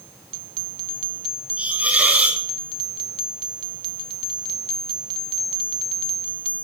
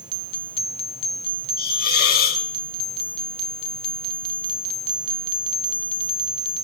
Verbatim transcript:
(no speech)